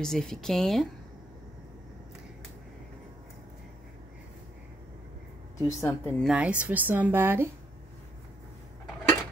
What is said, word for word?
if you can. Do something nice for somebody.